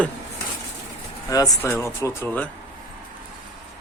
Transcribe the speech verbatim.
Hayat style, otur otur ole.